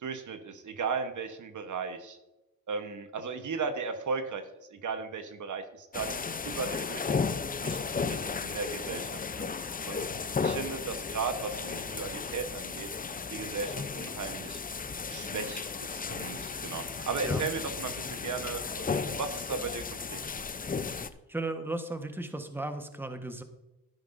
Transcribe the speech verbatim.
Durchschnitt ist, egal in welchem Bereich. Ähm, also jeder, der erfolgreich ist, egal in welchem Bereich, ist dann über dem in der Gesellschaft. Und ich finde, dass grad was Individualität angeht, die Gesellschaft unheimlich schwächt. Genau. Aber erzähl Ja. mir doch mal bitte gerne, was ist da bei dir konkret? Ich finde, du hast da wirklich was Wahres gerade gesagt.